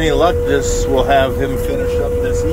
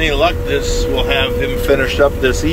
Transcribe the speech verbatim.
Any luck, this will have him finished up this evening.